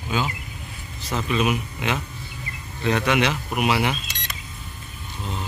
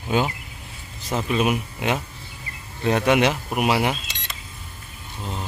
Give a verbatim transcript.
ya, stabil teman ya, kelihatan ya perumahannya. Wow.